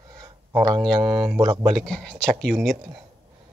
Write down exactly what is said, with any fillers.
orang yang bolak-balik cek unit